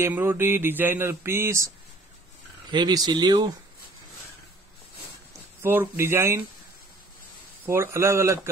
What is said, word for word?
embroidery designer piece, heavy sleeve, fork design, four अलग अलग